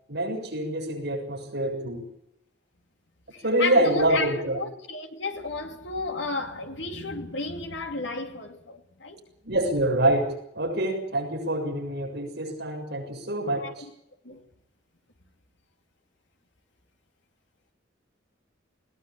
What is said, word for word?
Many changes in the atmosphere too. So really, And I those love and winter. those changes also uh, we should bring in our life also, right? Yes, you are right. Okay, thank you for giving me a precious time. Thank you so much. Thank you.